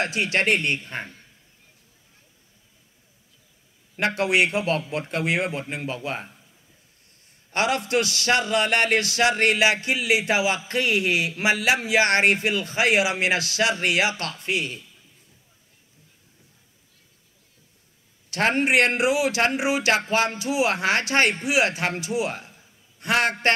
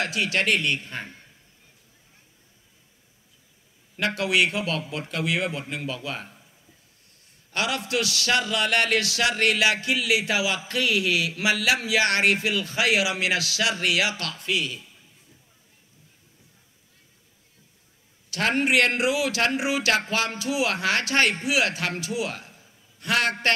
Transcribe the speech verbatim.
ที่จะได้หลีกห่างนักกวีเขาบอกบทกวีไว้บทหนึ่งบอกว่าอารัฟตุชัรลาลิชัรลาคิลลิตะวักีฮิมันลัมยะอริฟิลขัยรมินัชชัรยะกะฟีฮิฉันเรียนรู้ฉันรู้จักความชั่วหาใช่เพื่อทำชั่วหากแต่